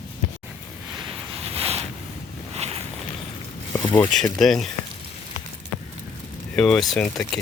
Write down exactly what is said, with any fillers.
Робочий день. І ось він такий.